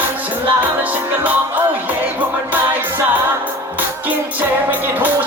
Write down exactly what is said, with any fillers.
ฉันลาและฉันก็ลองโอ้เย่พวกมันมาอีกสามกินเจไม่กินหู